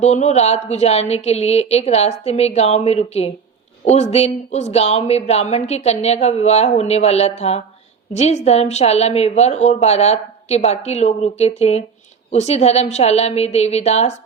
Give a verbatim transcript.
दोनों रात गुजारने के लिए एक रास्ते में गांव में रुके। उस दिन उस गांव में ब्राह्मण की कन्या का विवाह होने वाला था। जिस धर्मशाला में वर और बारात के बाकी लोग रुके थे, उसी धर्मशाला में देवीदास